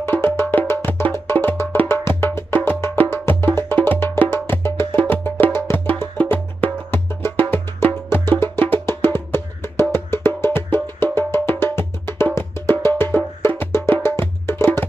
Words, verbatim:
(no speech)